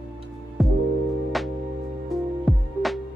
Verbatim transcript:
(no speech)